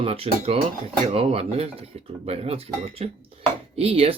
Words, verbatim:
Naczynko, takie o ładne, takie tu bajeranckie, zobaczcie. I jest